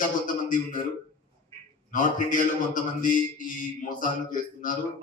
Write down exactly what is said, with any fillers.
కొంతమంది ఉన్నారు, నార్త్ ఇండియాలో కొంతమంది ఈ మోసాలు చేస్తున్నారు.